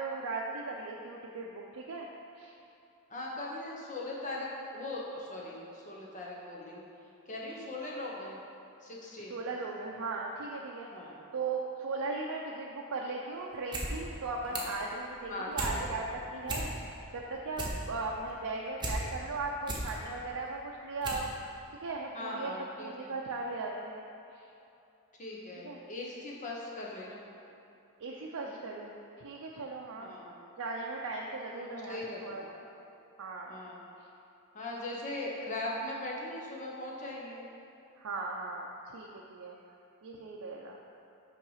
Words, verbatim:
गायत्री कर लेती हूँ टिकट बुक, ठीक है? हाँ कर ले, सोलह तारीख वो सॉरी सोलह तारीख बोल रही हूँ, कह रही हूँ सोलह लोग हैं, सिक्सटीन। सोलह लोग हैं, हाँ ठीक है ठीक है। हाँ तो सोलह ही मैं टिकट बुक कर लेती हूँ ट्रेन की। तो अपन आज हाँ देखेंगे आधी रात तक की है। जब तक क्या अपने बैग वैग पैक कर लो, आप कुछ खाने वगैरह का कुछ ले आओ, ठीक है? मैं हाँ पूरी हाँ ठीक बूंदी है, का चार ले आती हूँ। ठीक है। ठीक है, एसी फर्स्ट कर लेना। एसी फर्स्ट कर लूँ, ठीक है चलो। हाँ, हाँ जाने में टाइम तो लगेगा वो यहाँ सही से थोड़ा रहेगा। बहुत। हाँ हाँ हाँ, जैसे क्राफ्ट में बैठेंगे सुबह पहुंच जाएंगे। हाँ हाँ ठीक है ठीक है, ये सही रहेगा।